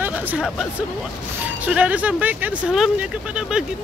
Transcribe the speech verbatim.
Para sahabat semua sudah disampaikan salamnya kepada baginda.